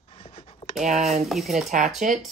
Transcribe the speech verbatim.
And you can attach it